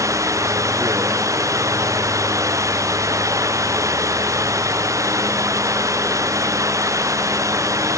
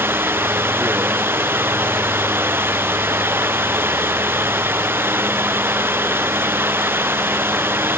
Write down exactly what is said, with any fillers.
(no speech)